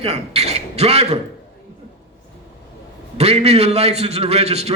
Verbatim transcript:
Driver, bring me your license and registration.